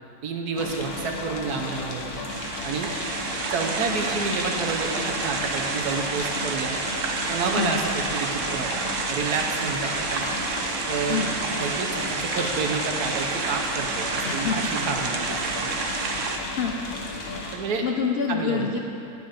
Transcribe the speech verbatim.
तीन दिवस WhatsApp करून लांबलं आणि चौथ्या दिवशी मी जेव्हा ठरवलं की आता आता काहीतरी जाऊन पोस्ट करूया, तेव्हा मला असं वाटलं रिलॅक्स म्हणतात त्याला. तर म्हणजे करतोय मी तर लागायची काम करतो अशी काम. म्हणजे मग तुमच्या चांगलं घरचे होतं.